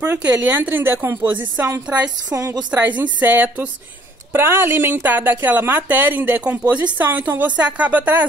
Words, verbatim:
porque ele entra em decomposição, traz fungos, traz insetos para alimentar daquela matéria em decomposição, então você acaba trazendo